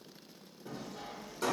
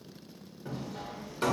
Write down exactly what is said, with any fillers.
(no speech)